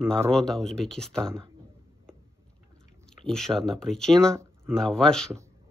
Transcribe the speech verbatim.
народа Узбекистана. Еще одна причина на вашу